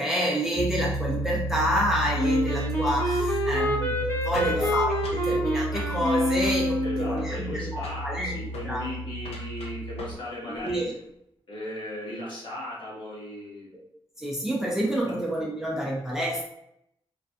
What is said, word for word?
che lede la tua libertà e lede la tua, ehm, voglia di fare determinate cose in Esatto, poi spazi, poi momenti di che vuoi stare magari, ehm, rilassata, vuoi Sì, sì, io per esempio non potevo nemmeno andare in palestra.